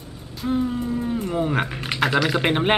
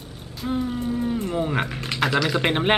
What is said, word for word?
อืมงงอ่ะอาจจะเป็นสเปรย์น้ำแร่